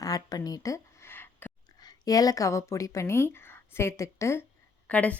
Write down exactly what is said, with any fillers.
add பண்ணிவிட்டு ஏலக்காவை பொடி பண்ணி சேர்த்துக்கிட்டு கடைசி